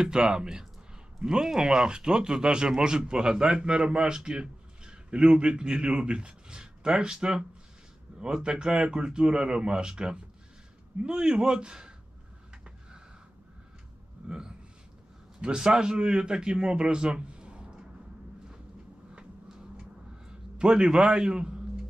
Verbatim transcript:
цветами. Ну, а кто-то даже может погадать на ромашке, любит, не любит. Так что вот такая культура ромашка. Ну и вот высаживаю ее таким образом, поливаю.